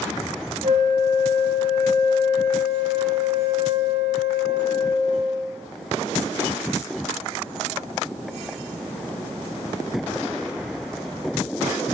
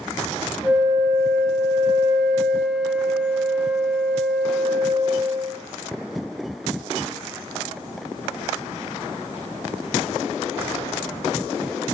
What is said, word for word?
(no speech)